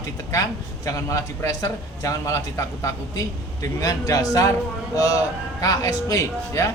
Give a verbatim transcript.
ditekan, jangan malah dipreser, jangan malah ditakut-takuti dengan dasar uh, K S P ya.